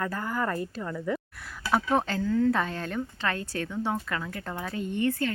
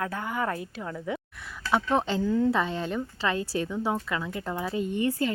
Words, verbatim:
അടാ റൈറ്റുമാണിത്. അപ്പോൾ എന്തായാലും ട്രൈ ചെയ്ത് നോക്കണം കേട്ടോ. വളരെ ഈസി